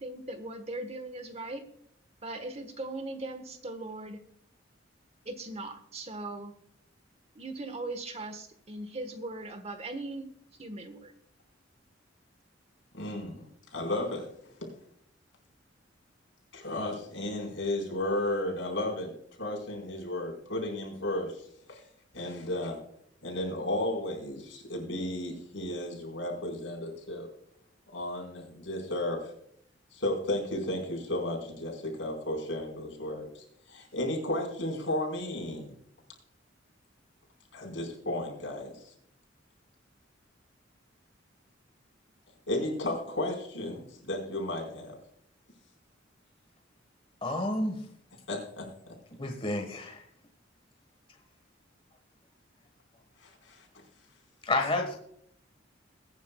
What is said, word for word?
think that what they're doing is right. But if it's going against the Lord, it's not. So you can always trust in his word above any human word. Mm, I love it. Trust in his word. I love it. Trust in his word. Putting him first. And uh, and then always be his representative on this earth. So thank you, thank you so much, Jessica, for sharing those words. Any questions for me at this point, guys? Any tough questions that you might have? Um, we think. I had